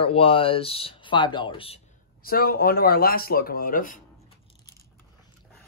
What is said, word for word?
was five dollars. So, on to our last locomotive.